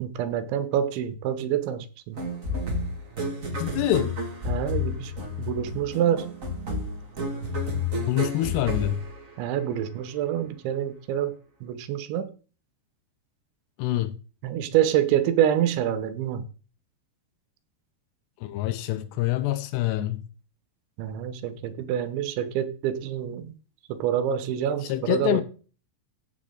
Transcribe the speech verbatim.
İnternetten P U B G. P U B G'de tanışmışlar. Ciddi. He, gitmiş, buluşmuşlar. Buluşmuşlar bile. He, buluşmuşlar ama bir kere bir kere buluşmuşlar. Hmm. Yani işte şirketi beğenmiş herhalde, bilmiyorum. Vay Şevko'ya bak sen. He, şirketi beğenmiş. Şirket dedi spora başlayacağım. Spora Şirket da, de